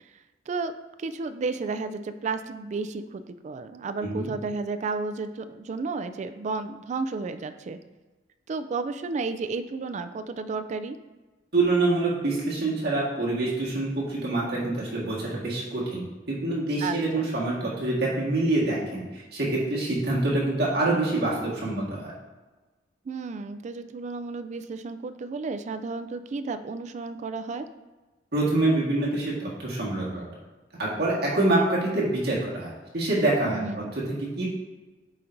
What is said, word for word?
তো কিছু দেশে দেখা যায় যে প্লাস্টিক বেশি ক্ষতিকর। আবার হুম, কোথাও দেখা যায় কাগজের জ জন্য এই যে বন ধ্বংস হয়ে যাচ্ছে। তো গবেষণা এই যে এই তুলনা কতটা দরকারি? তুলনামূলক বিশ্লেষণ ছাড়া পরিবেশ দূষণ প্রকৃত মাত্রা কিন্তু আসলে বোঝাটা বেশ কঠিন। বিভিন্ন দেশের এবং আচ্ছা। সময়ের তথ্য যদি আপনি মিলিয়ে দেখেন, সেক্ষেত্রে সিদ্ধান্তটা কিন্তু আরো বেশি বাস্তবসম্মত হয়। হুম, তো যে তুলনামূলক বিশ্লেষণ করতে হলে সাধারণত কি ধাপ অনুসরণ করা হয়? প্রথমে বিভিন্ন দেশের তথ্য সংগ্রহ করা হয়। তারপর একই মাপকাঠিতে বিচার করা হয়। শেষে দেখা হয় হুম। তথ্য থেকে কি